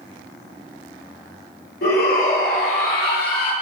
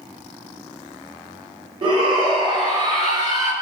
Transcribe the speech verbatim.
(no speech)